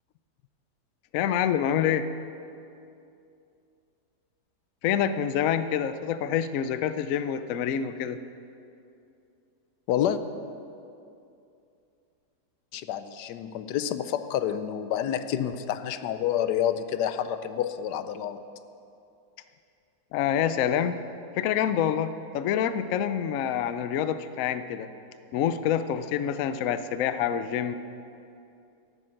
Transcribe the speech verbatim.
يا معلم عامل ايه؟ فينك من زمان كده؟ صوتك وحشني وذكرت الجيم والتمارين وكده. والله ماشي. بعد الجيم كنت لسه بفكر انه بقالنا كتير ما فتحناش موضوع رياضي كده يحرك المخ والعضلات. آه يا سلام، فكرة جامدة والله. طب ايه رأيك نتكلم آه عن الرياضة بشكل عام كده، نغوص كده في تفاصيل مثلا شبه السباحة والجيم.